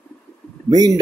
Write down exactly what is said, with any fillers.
மீண்டும்